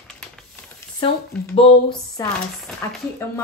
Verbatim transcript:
São bolsas. Aqui é uma